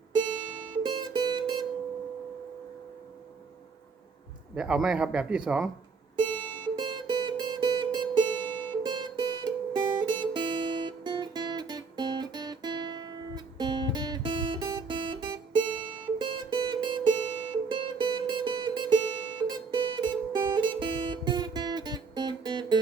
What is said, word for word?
เดี๋ยวเอาไหมครับแบบที่สอง